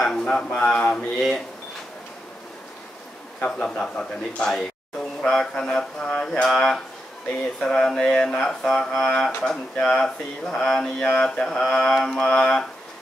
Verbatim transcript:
ตังนะมามิครับลำดับต่อจากนี้ไปตุงราคณทายาติสรเนนะสหปัญจศีลานิยาจามา